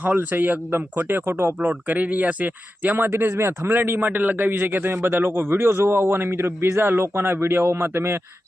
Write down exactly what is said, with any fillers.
માહોલ છે એ એકદમ ખોટે ખોટો અપલોડ કરી રહ્યા છે। તેમાં દિનેશભાઈ થંબનેલ માટે લગાવી છે કે તમે બધા લોકો વિડીયો જોવા આવો અને મિત્રો બીજા લોકોના વિડીયોમાં તમે